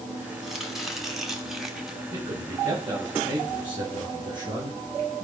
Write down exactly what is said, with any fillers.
It could be kept out of the paper, said the, the shrub.